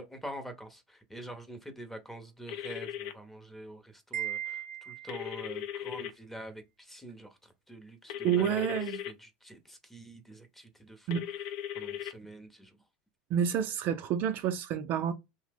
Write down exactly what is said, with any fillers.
On part en vacances. Et genre, je nous fais des vacances de rêve. On va manger au resto euh, tout le temps. Euh, grande villa avec piscine, genre truc de luxe, de malade. On se Ouais. fait du jet ski, des activités de fou pendant une semaine, dix jours. Mais ça, ce serait trop bien, tu vois, ce serait une parent.